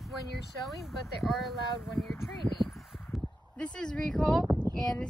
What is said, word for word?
when you're showing, but they are allowed when you're training. This is recall, and this